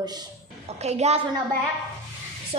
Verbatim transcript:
Okay guys, we're now back. So